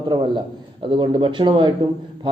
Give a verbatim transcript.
മാത്രമല്ല, അതുകൊണ്ട് ഭക്ഷണമായിട്ടും